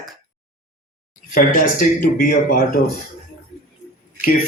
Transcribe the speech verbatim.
Fantastic to be a part of K